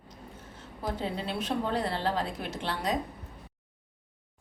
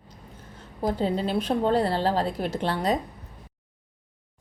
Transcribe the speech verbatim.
ஒரு ரெண்டு நிமிஷம் போல் இதை நல்லா வதக்கி விட்டுக்கலாங்க.